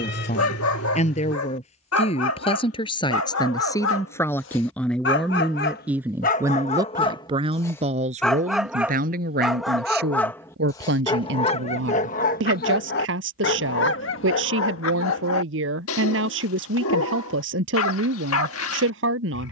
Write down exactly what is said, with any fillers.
fun, and there were few pleasanter sights than to see them frolicking on a warm moonlit evening, when they looked like brown balls rolling and bounding around on the shore or plunging into the water. She had just cast the shell, which she had worn for a year, and now she was weak and helpless until the new one should harden on